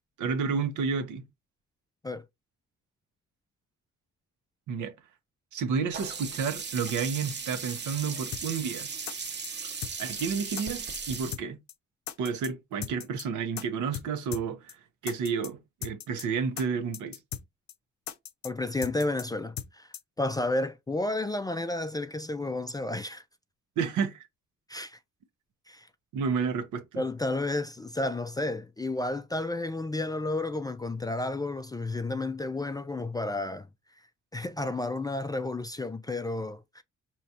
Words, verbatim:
Ahora te pregunto yo a ti. A ver. Ya. Si pudieras escuchar lo que alguien está pensando por un día, ¿a quién elegirías y por qué? Puede ser cualquier persona, alguien que conozcas o, qué sé yo, el presidente de algún país. Al presidente de Venezuela. Para saber cuál es la manera de hacer que ese huevón se vaya. Muy buena respuesta. Tal, tal vez, o sea, no sé. Igual tal vez en un día no logro como encontrar algo lo suficientemente bueno como para armar una revolución, pero